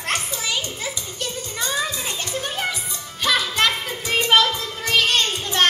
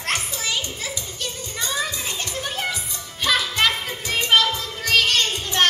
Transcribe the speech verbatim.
Wrestling, just give it an arm and I guess it will yes. Ha, that's the three votes and three ins, the